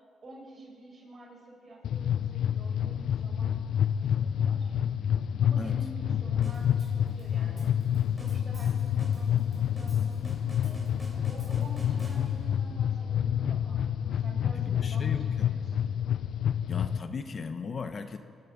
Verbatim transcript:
on kişi bir işi maalesef fiyatları yükseliyor, yoğunlaşıyor, marketler kısıtlılar. Ama Evet. dediğin gibi sorunlar çıkabiliyor yani. Sonuçta herkesin ekonomik imkânı olmayabilir. O on kişiden birinden bahsediyorum ama sen biraz Bir de şey yok ya. zorlanmaz mısın? Ya tabii ki hem o var. Herkes